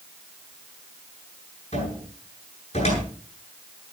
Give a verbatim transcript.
(no speech)